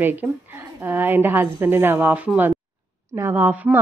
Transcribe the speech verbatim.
േക്കും എൻ്റെ ഹസ്ബൻഡ് നവാഫും വന്നു നവാഫും